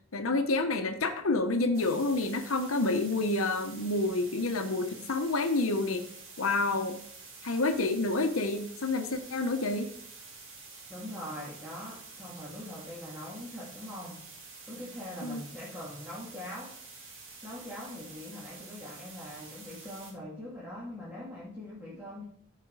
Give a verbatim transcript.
Và nó cái chéo này là chất lượng nó dinh dưỡng luôn nè, nó không có bị mùi mùi kiểu như là mùi thịt sống quá nhiều nè. Wow, hay quá chị, nữa chị, xong làm sao nữa chị? Đúng rồi, đó, xong rồi bước đầu tiên là nấu thịt đúng không? Bước tiếp theo là ừ. mình sẽ cần nấu cháo. Nấu cháo thì chị hồi nãy chị có dặn em là chuẩn bị cơm rồi trước rồi đó, nhưng mà nếu mà em chưa chuẩn bị cơm